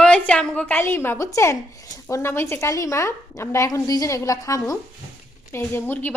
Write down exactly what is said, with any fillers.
হয়েছে আমাকে কালিমা বুঝছেন, ওর নাম হয়েছে কালিমা। আমরা এখন দুইজন এগুলা খামো। এই যে মুরগি